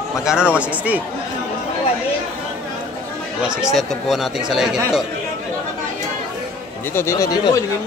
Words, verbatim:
Magkano na? one sixty? one sixty ito po natin sa legend to. Dito, dito, dito.